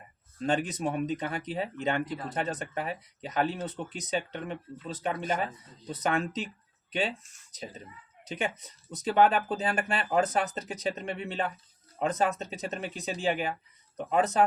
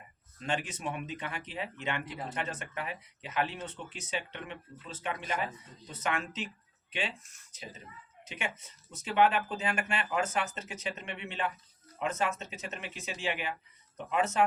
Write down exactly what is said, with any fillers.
नरगिस मोहम्मदी कहाँ की है? ईरान की। पूछा जा सकता है कि हाल ही में उसको किस सेक्टर में पुरस्कार मिला है? तो शांति के क्षेत्र में। ठीक है, उसके बाद आपको ध्यान रखना है अर्थशास्त्र के क्षेत्र में भी मिला है। अर्थशास्त्र के क्षेत्र में किसे दिया गया? तो अर्थशास्त्र